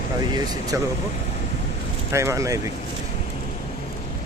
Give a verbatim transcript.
అది చేసి ఇచ్చలోపు టైం అన్న అయిపోయింది.